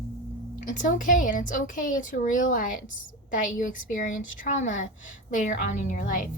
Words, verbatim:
It's okay, and it's okay to realize that you experienced trauma later on in your life.